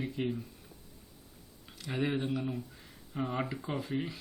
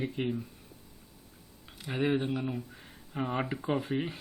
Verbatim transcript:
దీనికి అదేవిధంగాను hard coffee